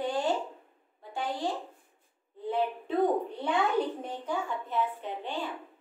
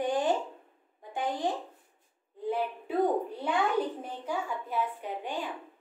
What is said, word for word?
से बताइए लड्डू, ला लिखने का अभ्यास कर रहे हैं हम।